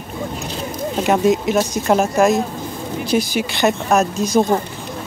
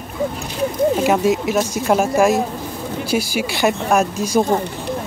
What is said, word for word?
Regardez, élastique à la taille, tissu crêpe à dix euros.